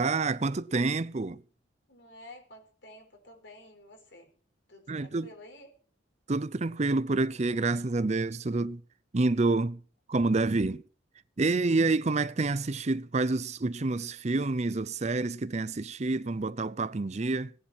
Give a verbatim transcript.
Ah, quanto tempo? Não é? Quanto tempo? Tô bem, e você? Tudo Ai, tu- tranquilo aí? tudo tranquilo por aqui, graças a Deus, tudo indo como deve ir. E, e aí, como é que tem assistido? Quais os últimos filmes ou séries que tem assistido? Vamos botar o papo em dia?